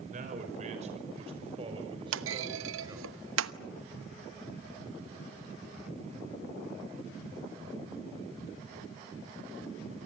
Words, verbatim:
Now advancement must follow with slow jump.